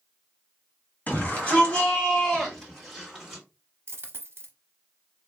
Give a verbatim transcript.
Two more!